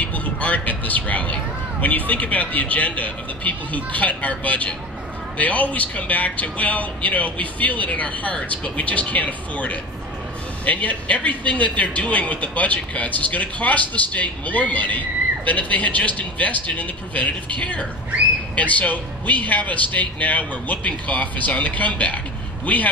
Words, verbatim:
people who aren't at this rally, when you think about the agenda of the people who cut our budget, they always come back to, well, you know, we feel it in our hearts, but we just can't afford it. And yet everything that they're doing with the budget cuts is going to cost the state more money than if they had just invested in the preventative care. And so we have a state now where whooping cough is on the comeback. We have